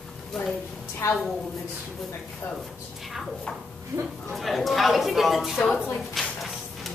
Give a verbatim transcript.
like towel mixed with a coat. Towel. A towel. So it's like